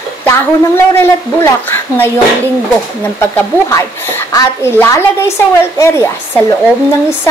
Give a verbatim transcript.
dahon ng laurel at bulak ngayong linggo ng pagkabuhay at ilalagay sa wealth area sa loob ng isang